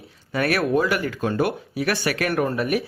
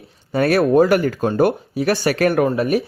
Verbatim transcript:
ನನಗೆ ಹೋಲ್ಡಲ್ಲಿ ಇಟ್ಕೊಂಡು ಈಗ ಸೆಕೆಂಡ್ ರೌಂಡಲ್ಲಿ